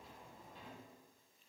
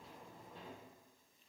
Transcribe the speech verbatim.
(no speech)